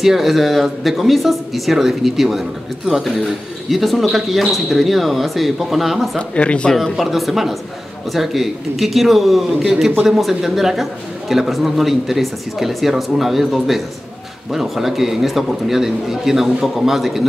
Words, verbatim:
Cierre de decomisos y cierre definitivo del local. Esto va a tener. Y este es un local que ya hemos intervenido hace poco nada más, ¿ah? ¿eh? Un, par, un par de dos semanas. O sea que, ¿qué quiero, qué, qué podemos entender acá? Que a la persona no le interesa si es que le cierras una vez, dos veces. Bueno, ojalá que en esta oportunidad entiendan un poco más de que no